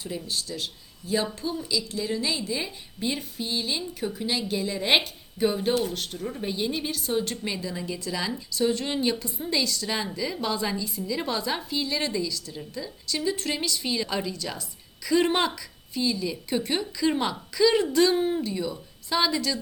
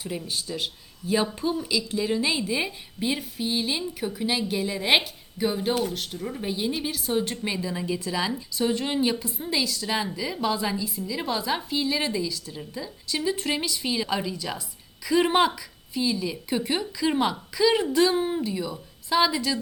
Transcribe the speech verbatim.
türemiştir. Yapım ekleri neydi? Bir fiilin köküne gelerek gövde oluşturur ve yeni bir sözcük meydana getiren, sözcüğün yapısını değiştirendi. Bazen isimleri, bazen fiilleri değiştirirdi. Şimdi türemiş fiili arayacağız. Kırmak fiili kökü kırmak. Kırdım diyor. Sadece